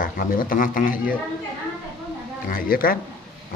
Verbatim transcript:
Ngambilnya tengah-tengah iya. Tengah iya kan?